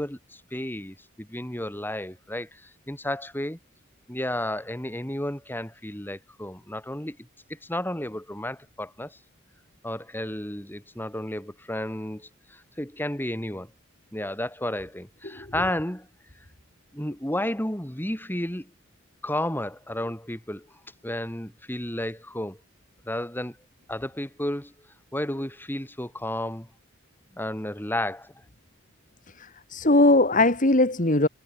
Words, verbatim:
space between your life, right? In such way, yeah, any anyone can feel like home. Not only it's it's not only about romantic partners, or else it's not only about friends, so it can be anyone. Yeah, that's what I think. And mm, why do we feel calmer around people when feel like home rather than other people's? Why do we feel so calm and relaxed? So I feel it's neuro